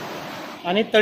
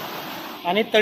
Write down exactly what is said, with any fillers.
आणि